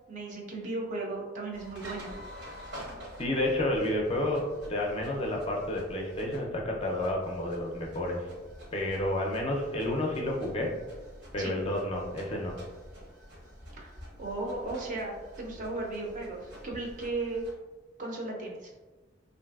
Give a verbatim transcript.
Me dicen que el videojuego también es muy bueno. Sí, de hecho el videojuego, de, al menos de la parte de PlayStation, está catalogado como de los mejores. Pero al menos el uno sí lo jugué, pero ¿sí? El dos no, ese no. Oh, o sea, ¿te gusta jugar videojuegos? ¿Qué, qué consola tienes?